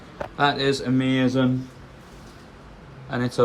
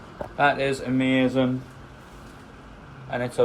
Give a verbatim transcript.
That is amazing. And it's a